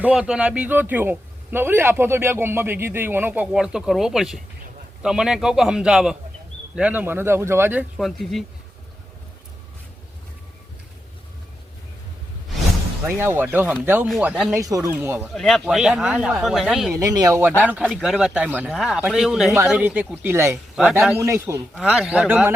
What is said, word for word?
હતો ને બીજો થયો નવરી આફતો બે ગામમાં ભેગી થઈ એનો કોક વળ તો કરવો પડશે. તમને કહું કે સમજાવે લે ને મને તો આવું જવા દે શાંતિથી. ભાઈ આ ઓઢો સમજાવું હું ઓઢા નહીં છોડું હું હવે નહીં ઓઢાનું ખાલી ઘર બતાય મને. એવું નહીં મારી રીતે કુટી લાય ઓઢા હું નહીં છોડું.